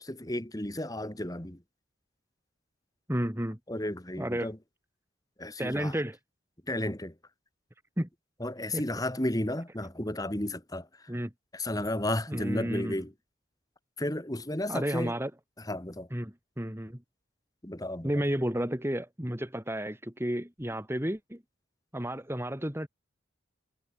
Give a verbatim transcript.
सिर्फ एक तिल्ली से आग जला दी। हम्म अरे भाई अरे मतलब ऐसी टैलेंटेड टैलेंटेड और ऐसी राहत मिली ना, मैं आपको बता भी नहीं सकता। हम्म ऐसा लगा वाह जन्नत मिल हम्म, गई। फिर उसमें ना अरे सबसे हमारा हाँ बताओ हम्म हम्म हम्म। बताओ आप नहीं, मैं बताओ। ये बोल रहा था कि मुझे पता है, क्योंकि यहाँ पे भी हमारा हमारा तो इतना